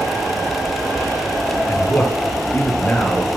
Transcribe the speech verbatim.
And what, even now,